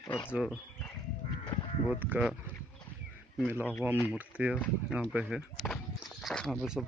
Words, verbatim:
और जो बुद्ध का मिला हुआ मूर्ति यहाँ पे है, यहाँ पे सब